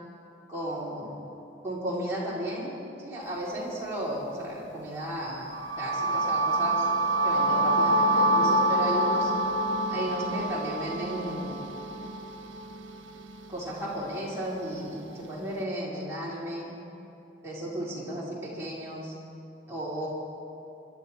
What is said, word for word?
con, con comida también. Sí, a veces es solo, o sea, comida clásica, o sea, cosas que venden rápidamente de dulces, pero hay unos, hay unos que también venden cosas japonesas y que puedes ver en el anime, de esos dulcitos así pequeños, o,